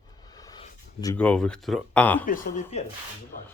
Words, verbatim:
dźgowych. Tro... A! Kupię sobie pierwszy, zobacz.